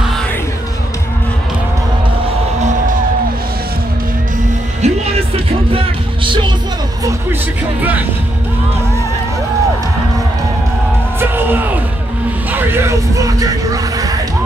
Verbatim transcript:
You want us to come back? Show us why the fuck we should come back. Download! Are you fucking ready?